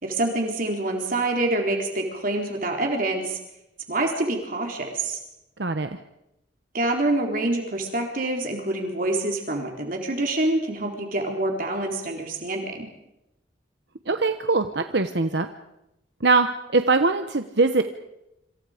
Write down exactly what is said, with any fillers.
If something seems one sided or makes big claims without evidence, it's wise to be cautious. Got it. Gathering a range of perspectives, including voices from within the tradition, can help you get a more balanced understanding. Okay, cool. That clears things up. Now, if I wanted to visit